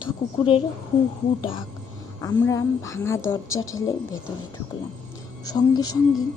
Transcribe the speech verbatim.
কুকুরের হু হু ডাক। আমরা ভাঙা দরজা ঠেলে ভেতরে ঢুকলাম। সঙ্গে সঙ্গেই